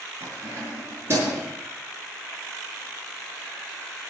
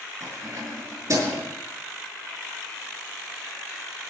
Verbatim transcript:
(no speech)